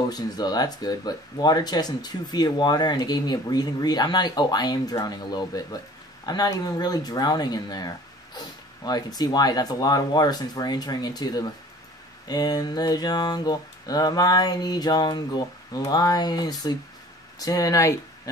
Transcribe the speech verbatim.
Oceans though, that's good. But water chest and two feet of water, and it gave me a breathing reed. I'm not. Oh, I am drowning a little bit, but I'm not even really drowning in there. Well, I can see why. That's a lot of water since we're entering into the in the jungle, the mighty jungle. The lions sleep tonight.